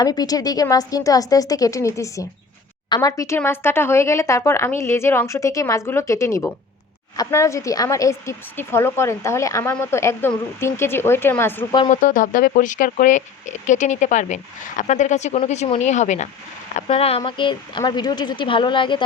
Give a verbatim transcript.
আমি পিঠের দিকের মাছ কিন্তু আস্তে আস্তে কেটে নিতেছি। আমার পিঠের মাছ কাটা হয়ে গেলে তারপর আমি লেজের অংশ থেকে মাছগুলো কেটে নিব। আপনারা যদি আমার এই টিপসটি ফলো করেন তাহলে আমার মতো একদম তিন কেজি ওয়েটের মাছ রূপার মতো ধবধবে পরিষ্কার করে কেটে নিতে পারবেন। আপনাদের কাছে কোনো কিছু মনেই হবে না। আপনারা আমাকে আমার ভিডিওটি যদি ভালো লাগে